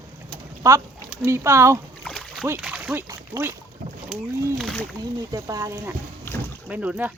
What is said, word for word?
ปั๊บมีเปล่าอุ้ยอุ้ยอุ้ยอุ้ยหมึกนี้มีแต่ปลาเลยน่ะไม่หนุนเนอะ